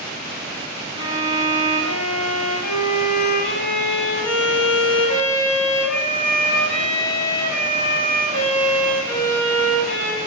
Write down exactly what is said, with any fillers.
(no speech)